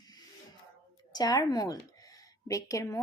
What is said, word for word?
চার মূল। বৃক্ষের মূল